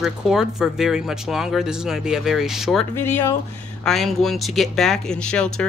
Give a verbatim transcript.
record for very much longer. This is going to be a very short video. I am going to get back in shelter